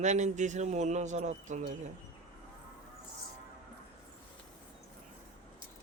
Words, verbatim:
నేను తీసిన మూడు నిమిషాలు వస్తుంది అది.